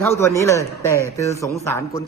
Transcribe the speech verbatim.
เท่าตัวนี้เลยแต่เธอสงสารคน